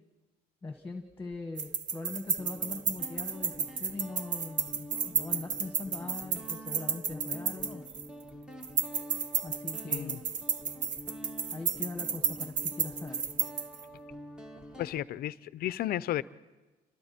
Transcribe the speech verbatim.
la gente probablemente se lo va a tomar como que algo de ficción y no, no va a andar pensando, ah, esto seguramente es real o no. Así que ahí queda la cosa para que quieras saber. Pues fíjate, dicen eso de